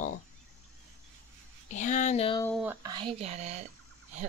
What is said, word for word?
Yeah, no, I get it.